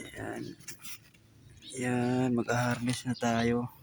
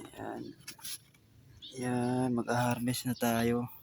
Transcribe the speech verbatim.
Yan. Yan, mag-harvest na tayo.